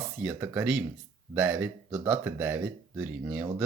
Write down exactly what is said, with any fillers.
У нас є така рівність. дев'ять додати дев'ять дорівнює одинадцять.